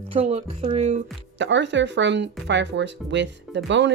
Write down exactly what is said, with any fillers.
to look through the Arthur from Fire Force with the bonus